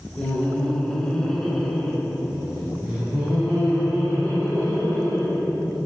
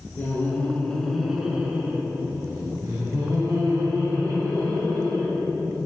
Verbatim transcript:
(no speech)